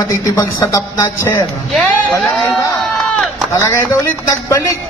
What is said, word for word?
Matitibag sa top notcher. Yeah! Walang iba. Talaga ito ulit, nagbalik.